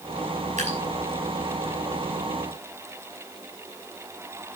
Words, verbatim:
(no speech)